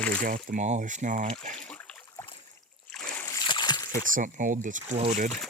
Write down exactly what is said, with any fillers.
We got them all. If not, if it's something old that's bloated.